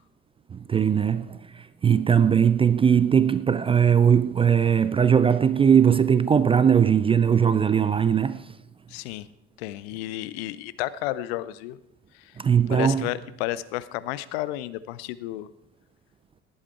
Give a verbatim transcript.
Tem, né? E também tem que, tem que para é, o- é, pra jogar tem que, você tem que comprar, né? Hoje em dia, né? Os jogos ali online, né? Sim, tem. E, e, e tá caro os jogos, viu? E parece que Então, vai, e parece que vai ficar mais caro ainda a partir do,